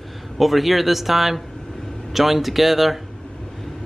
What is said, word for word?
Over here this time, joined together.